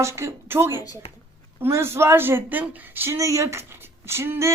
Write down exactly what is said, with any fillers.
Başka çok bunları sipariş ettim. Şimdi yakıt şimdi